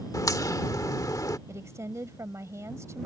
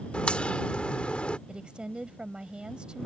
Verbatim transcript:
It extended from my hands to my